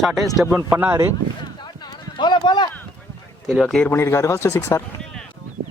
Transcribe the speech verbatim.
start step one பண்ணாரு தெளிவாக clear பண்ணியிருக்காரு ஃபர்ஸ்ட் சிக்ஸர்